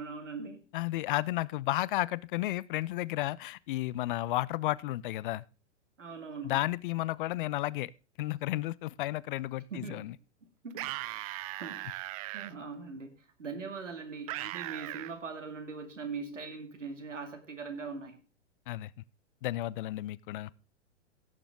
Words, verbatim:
అవునవునండి. అది, అది నాకు బాగా ఆకట్టుకొని ఫ్రెండ్స్ దగ్గర ఈ మన వాటర్ బాటిలుంటాయి గదా! అవునవును. దాన్ని తీయమన్నా కూడా నేను అలాగే కిందొక రెండు పైనొక రెండు కొట్టి తీసేవాడిని. అవునండి. ధన్యవాదాలండి. అంటే మీ సినిమా పాత్రల నుండి వచ్చిన మీ స్టైల్ ఇన్‌ఫ్లుయెన్స్ ఆసక్తికరంగా ఉన్నాయి. అదే. ధన్యవాదాలండి మీకు కూడా.